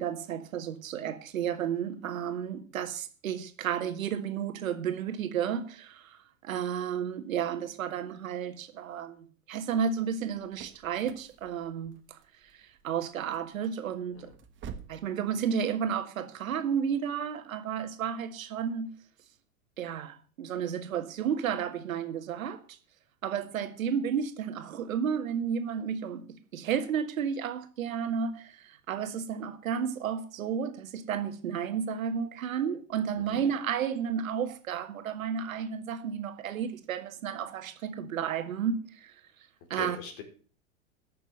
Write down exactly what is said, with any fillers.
die ganze Zeit versucht zu erklären, ähm, dass ich gerade jede Minute benötige. Ähm, ja, und das war dann halt, ähm, ja, ist dann halt so ein bisschen in so einen Streit ähm, ausgeartet. Und ich meine, wir haben uns hinterher irgendwann auch vertragen wieder, aber es war halt schon, ja, so eine Situation, klar, da habe ich Nein gesagt. Aber seitdem bin ich dann auch immer, wenn jemand mich um... Ich, ich helfe natürlich auch gerne, aber es ist dann auch ganz oft so, dass ich dann nicht Nein sagen kann und dann meine eigenen Aufgaben oder meine eigenen Sachen, die noch erledigt werden müssen, dann auf der Strecke bleiben. Okay, äh, verstehe.